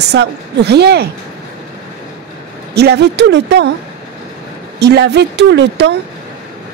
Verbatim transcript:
ça, rien. Il avait tout le temps. Il avait tout le temps